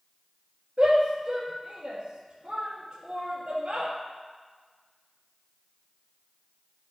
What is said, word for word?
Mister Penis, turn toward the mouth.